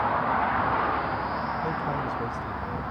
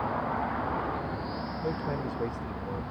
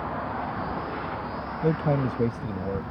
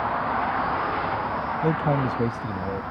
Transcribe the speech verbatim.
No time is wasted in work.